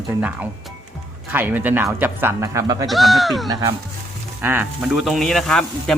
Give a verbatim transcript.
จะหนาวไข่มันจะหนาวจับสั่นนะครับแล้วก็จะทำให้ติดนะครับอ่ามาดูตรงนี้นะครับจะ